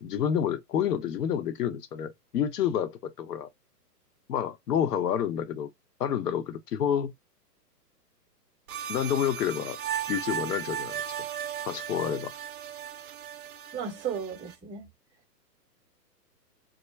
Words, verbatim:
自分でも、こういうのって自分でもできるんですかね。YouTuber とかってほら、まあ、ノウハウはあるんだけど、あるんだろうけど、基本、何でもよければ YouTuber になっちゃうじゃないですか。パソコンあれば。まあ、そうですね。